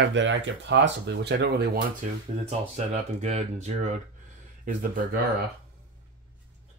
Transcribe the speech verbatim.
that I could possibly, which I don't really want to because it's all set up and good and zeroed, is the Bergara.